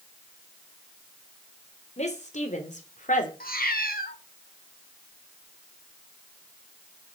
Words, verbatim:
Miss Stevens, present.